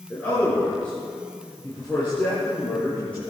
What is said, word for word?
In other words, he prefers death and murder to